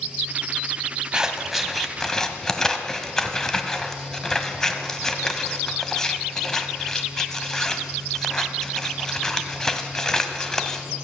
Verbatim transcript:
(no speech)